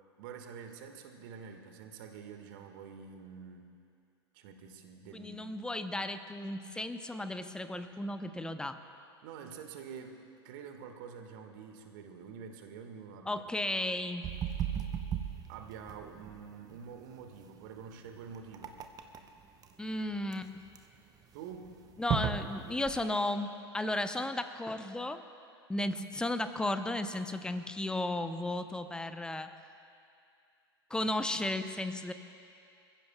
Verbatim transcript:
vorrei sapere il senso della mia vita senza che io, diciamo, poi mh, ci mettessi del Quindi non vuoi dare tu un senso, ma deve essere qualcuno che te lo dà. No, nel senso che credo in qualcosa, diciamo, di superiore, quindi penso che ognuno abbia, Ok. abbia un, un mo- un motivo, vorrei conoscere quel motivo. Mm, Tu? No, io sono, allora, sono d'accordo, nel, sono d'accordo nel senso che anch'io voto per eh, conoscere il senso del